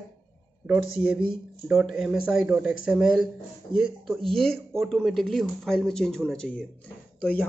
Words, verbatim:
Dot C A B dot M S I dot x M L, ये तो ये automatically file में change होना चाहिए। तो यहाँ